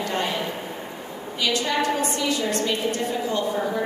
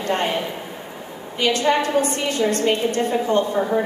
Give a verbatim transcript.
diet. The intractable seizures make it difficult for her